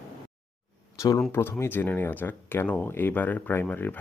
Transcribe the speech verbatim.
চলুন প্রথমেই জেনে নেওয়া যাক কেন এইবারের প্রাইমারির